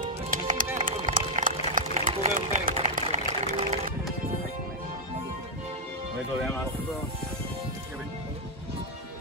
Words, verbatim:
おめでとうございます。